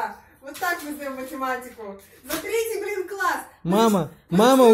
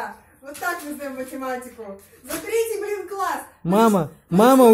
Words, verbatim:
Вот так мы сдаем математику. Смотрите, блин, класс. Мама, мама.